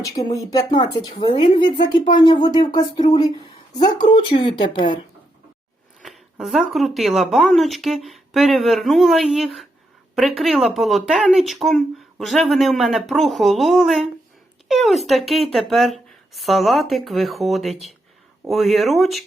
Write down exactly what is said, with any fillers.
Мої п'ятнадцять хвилин від закипання води в каструлі. Закручую тепер. Закрутила баночки, перевернула їх, прикрила полотенечком. Вже вони в мене прохололи. І ось такий тепер салатик виходить. Огірочки.